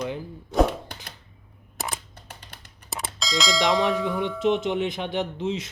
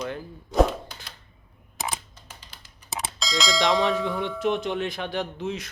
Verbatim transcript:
point এটার দাম আসবে হলো চৌচল্লিশ হাজার দুইশো